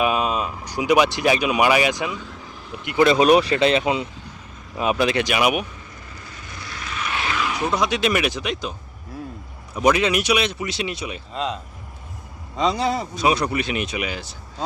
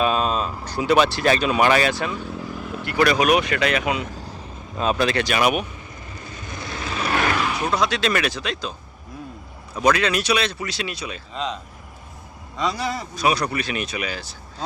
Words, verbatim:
শুনতে পাচ্ছি যে একজন মারা গেছেন। তো কী করে হলো সেটাই এখন আপনাদেরকে জানাবো। ছোটো হাতিতে মেরেছে তাই তো? বডিটা নিয়ে চলে গেছে, পুলিশে নিয়ে চলে গেছে। হ্যাঁ, সঙ্গে সঙ্গে পুলিশে নিয়ে চলে গেছে।